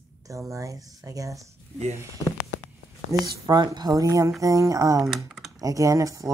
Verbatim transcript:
still nice, I guess. Yeah. This front podium thing, um, again, if